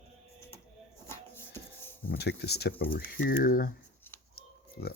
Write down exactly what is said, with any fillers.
I'm going to take this tip over here. So that